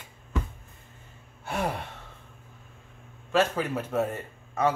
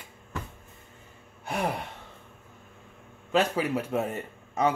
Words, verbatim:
But that's pretty much about it. I don't